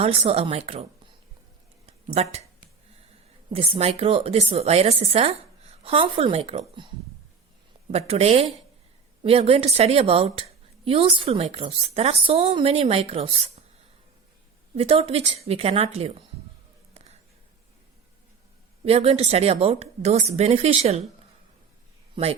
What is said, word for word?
also a microbe. But this micro, this virus is a harmful microbe. But today we are going to study about useful microbes. There are so many microbes without which we cannot live. We are going to study about those beneficial